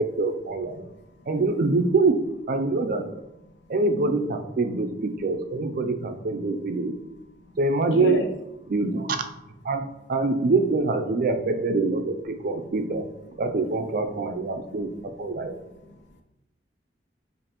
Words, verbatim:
pictures online. And you know, the thing, and you know that anybody can take those pictures, anybody can take those videos. So imagine you, and, and this thing has really affected a lot of people on Twitter. That is one platform I am still upon life.